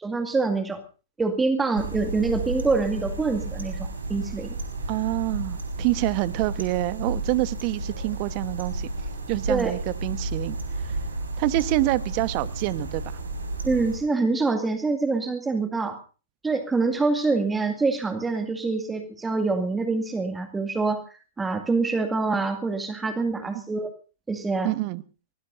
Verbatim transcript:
手上吃的那种，有冰棒，有有那个冰棍的那个棍子的那种冰淇淋。啊，听起来很特别哦，真的是第一次听过这样的东西，就是这样的一个冰淇淋。它就现在比较少见了，对吧？嗯，现在很少见，现在基本上见不到。就是可能超市里面最常见的就是一些比较有名的冰淇淋啊，比如说啊钟薛高啊，或者是哈根达斯这些。嗯嗯。